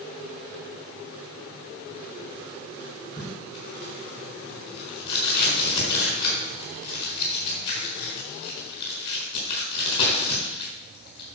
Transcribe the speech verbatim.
(no speech)